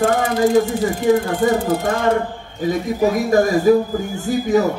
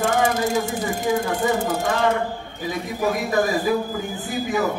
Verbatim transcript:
Ellos sí se quieren hacer notar, el equipo Guinda desde un principio